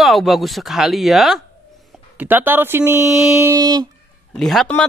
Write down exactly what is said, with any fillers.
Wow, bagus sekali ya. Kita taruh sini. Lihat teman-teman.